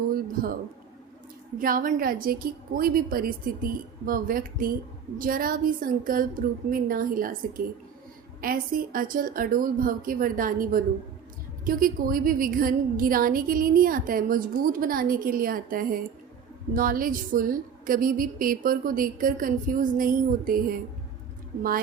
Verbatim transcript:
भव। रावण राज्य की कोई भी परिस्थिति व व्यक्ति जरा भी संकल्प रूप में ना हिला सके, ऐसे अचल अडोल भव के वरदानी बनो, क्योंकि कोई भी विघन गिराने के लिए नहीं आता है, मजबूत बनाने के लिए आता है। नॉलेजफुल कभी भी पेपर को देखकर कंफ्यूज नहीं होते हैं। माया